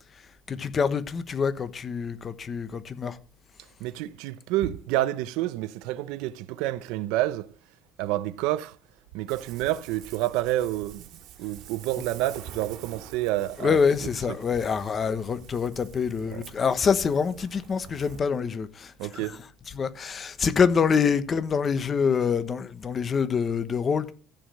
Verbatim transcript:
que tu perds tout, tu vois, quand tu, quand tu, quand tu meurs. Mais tu, tu peux garder des choses, mais c'est très compliqué. Tu peux quand même créer une base, avoir des coffres, mais quand tu meurs, tu, tu réapparais au, au, au bord de la map et tu dois recommencer à... à... Ouais, ouais, c'est ça, ouais, à, à te retaper le, le truc. Alors ça, c'est vraiment typiquement ce que j'aime pas dans les jeux. Ok. Tu vois, c'est comme dans les, comme dans les jeux, dans, dans les jeux de, de rôle.